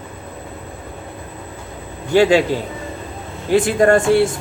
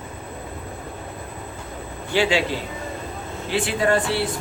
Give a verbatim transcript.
ये देखें, इसी तरह से इस